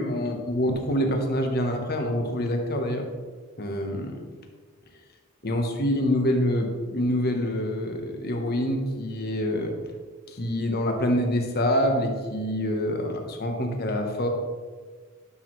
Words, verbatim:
On on retrouve les personnages bien après, on retrouve les acteurs d'ailleurs. Hem et on suit une nouvelle, heu, une nouvelle, heu, héroïne qui est, heu, qui est dans la planète des sables et qui, heu, se rend compte qu'elle a for